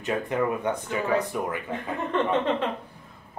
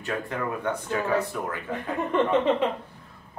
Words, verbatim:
Joke there, or whether that's story. a joke about story. Okay. Right.